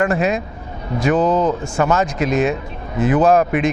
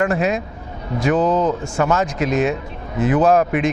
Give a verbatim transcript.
है जो समाज के लिए, युवा पीढ़ी